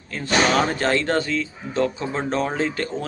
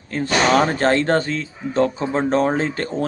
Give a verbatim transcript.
ਇਨਸਾਨ ਚਾਹੀਦਾ ਸੀ ਦੁੱਖ ਵੰਡਾਉਣ ਲਈ, ਤੇ ਉਹ